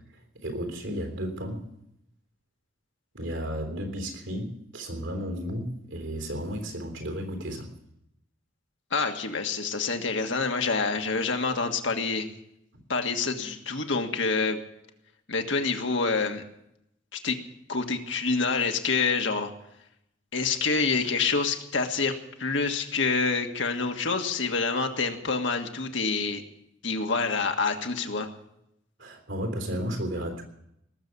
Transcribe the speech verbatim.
Et au-dessus, il y a deux pains, il y a deux biscuits qui sont vraiment mous et c'est vraiment excellent. Tu devrais goûter ça. Ah, ok, ben c'est c'est assez intéressant. Moi, j'a- j'avais jamais entendu parler, parler de ça du tout. Donc, euh, mais toi, niveau euh, côté, côté culinaire, est-ce que, genre, est-ce qu'il y a quelque chose qui t'attire plus que qu'un autre chose? Ou c'est vraiment, t'aimes pas mal tout, t'es, t'es ouvert à, à tout, tu vois? En vrai, personnellement, je suis ouvert à tout.